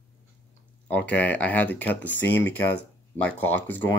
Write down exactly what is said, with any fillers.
Okay, I had to cut the seam because my clock was going